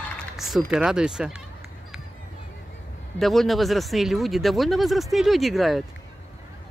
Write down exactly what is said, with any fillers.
Супер, радуется. Довольно возрастные люди. Довольно возрастные люди играют.